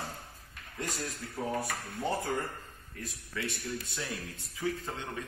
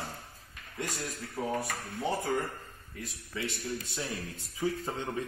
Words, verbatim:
This is because the motor is basically the same. It's tweaked a little bit